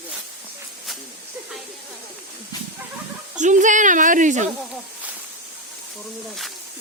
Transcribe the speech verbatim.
zoom যায় না আমার হয়ে যাও